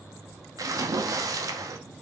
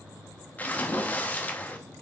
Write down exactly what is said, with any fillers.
(no speech)